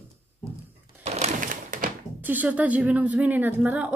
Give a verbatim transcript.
تيشيرتات جيبينهم زوينين هاد المره.